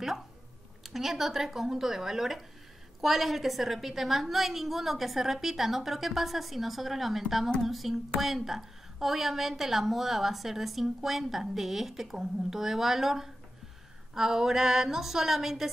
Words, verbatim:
ejemplo, en estos tres conjuntos de valores, ¿cuál es el que se repite más? No hay ninguno que se repita, ¿no? Pero ¿qué pasa si nosotros le aumentamos un cincuenta? Obviamente la moda va a ser de cincuenta de este conjunto de valor. Ahora, no solamente